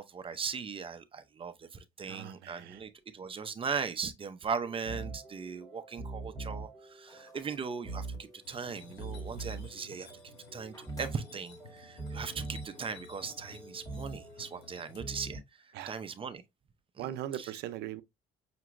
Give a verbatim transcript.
what I see. I, I loved everything, and it, it was just nice. The environment, the working culture. Even though you have to keep the time, you know, one thing I noticed here, you have to keep the time to everything. You have to keep the time because time is money. It's one thing I noticed here. Yeah, Time is money. Mm. one hundred percent agree